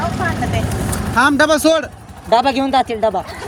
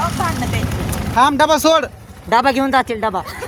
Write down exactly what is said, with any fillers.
थांब डबा सोड. डबा घेऊन जातील डबा.